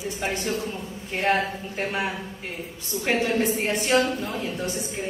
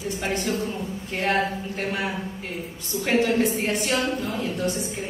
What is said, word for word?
les pareció como que era un tema eh, sujeto a investigación, ¿no? Y entonces